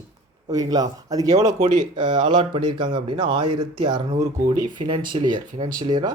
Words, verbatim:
ஓகேங்களா. அதுக்கு எவ்வளோ கோடி அலாட் பண்ணியிருக்காங்க அப்படின்னா ஆயிரத்தி அறநூறு கோடி ஃபினான்ஷியல் இயர். ஃபினான்ஷியல் இயராக